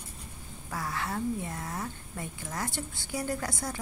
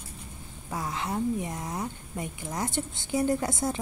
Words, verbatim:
Paham ya? Baiklah, cukup sekian dari Kak Sarah.